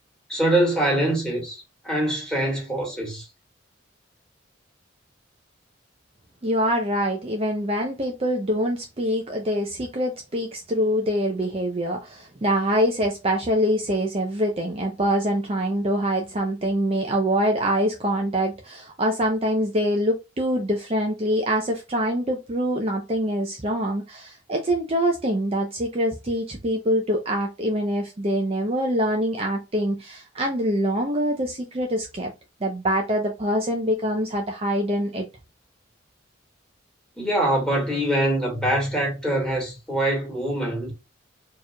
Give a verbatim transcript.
sudden silences, and strange pauses. You are right. Even when people don't speak, their secret speaks through their behavior. The eyes especially says everything. A person trying to hide something may avoid eyes contact or sometimes they look too differently as if trying to prove nothing is wrong. It's interesting that secrets teach people to act even if they never learning acting, and the longer the secret is kept, the better the person becomes at hiding it. Yeah, but even the best actor has quiet moment